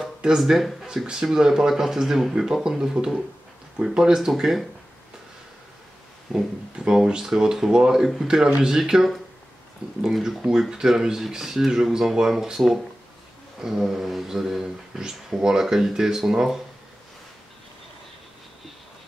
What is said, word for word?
S D, c'est que si vous n'avez pas la carte S D, vous ne pouvez pas prendre de photos, vous ne pouvez pas les stocker. Donc vous pouvez enregistrer votre voix, écouter la musique. Donc du coup, écoutez la musique. Si je vous envoie un morceau, euh, vous allez juste pour voir la qualité sonore.